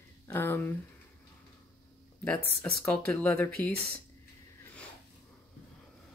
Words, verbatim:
Um, that's a sculpted leather piece.